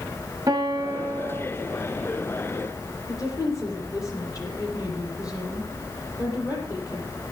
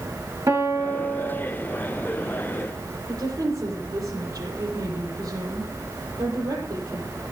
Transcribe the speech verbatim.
The differences of this nature, it may be presumed, are directly